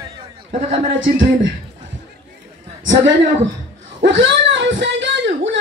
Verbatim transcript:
Nataka kamera chini tuende. Sogeni huko. Ukiona usengenyu una